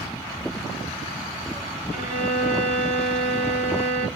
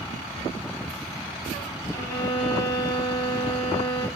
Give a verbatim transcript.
(no speech)